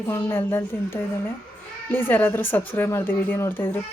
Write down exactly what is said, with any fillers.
ನೆಲದಲ್ಲಿ ತಿಂತಾ ಇದ್ದಾಳೆ. ಪ್ಲೀಸ್ ಯಾರಾದರೂ ಸಬ್ಸ್ಕ್ರೈಬ್ ಮಾಡಿದೆ ವಿಡಿಯೋ ನೋಡ್ತಾಯಿದ್ರೆ